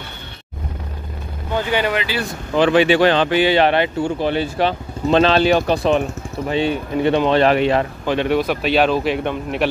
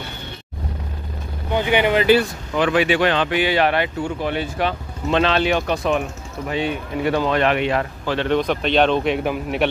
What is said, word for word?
पहुँच गए इनोवेटिव्स। और भाई देखो यहाँ पे ये जा रहा है टूर कॉलेज का, मनाली और कसौल। तो भाई इनकी तो मौज आ गई यार। उधर देखो सब तैयार होके एकदम निकल